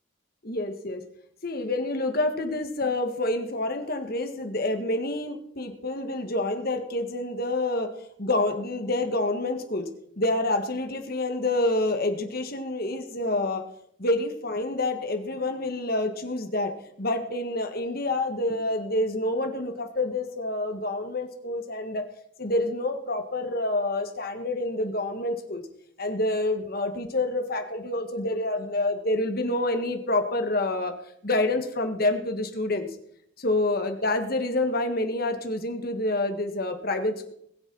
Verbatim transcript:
Yes, yes. See, when you look after this uh, for in foreign countries, the- many people will join their kids in the gov- in their government schools. They are absolutely free, and the education is uh, very fine. That everyone will uh, choose that. But in uh, India, the, there is no one to look after this uh, government schools, and uh, see, there is no proper uh, standard in the government schools, and the uh, teacher faculty also, there have uh, there will be no any proper uh, guidance from them to the students. So uh, that's the reason why many are choosing to the this uh, private school.